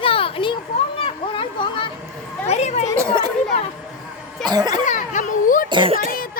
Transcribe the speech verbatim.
நீங்க போங்க, ஒரு ஆள் போங்க. பெரிய நம்ம ஊட்டி